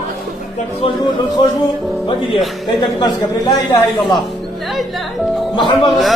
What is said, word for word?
الخشوع الخشوع ما ادري لا تمسك لا اله الا الله لا اله الا الله محمد